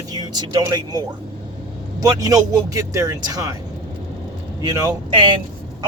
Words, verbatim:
you to donate more. But, you know, we'll get there in time, you know, and